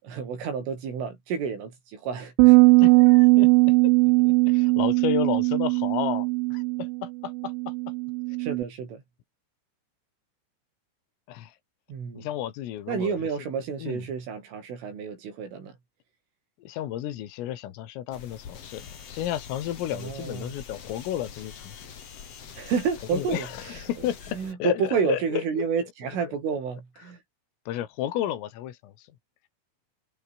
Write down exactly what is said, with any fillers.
我看到都惊了，这个也能自己换。老车有老车的好。是的是的。唉，你嗯，像我自己如那你有没有什果是么兴趣嗯。是想尝试还没有机会的呢？像我自己其实想尝试大部分都尝试，剩下尝试不了的基本都哦。是等活够了再去尝试。活够了，不不会有这个是因为钱还不够吗？不是，活够了我才会尝试。